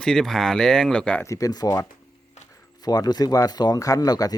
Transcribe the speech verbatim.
สี่สิบห้าแรงแล้วก็ที่เป็นฟอร์ดฟอร์ดรู้สึกว่าสองคันแล้วก็